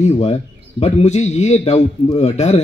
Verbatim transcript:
हुआ है, बट मुझे ये डाउट डर है